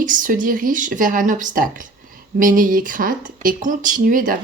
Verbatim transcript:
X se dirige vers un obstacle, mais n'ayez crainte et continuez d'avancer.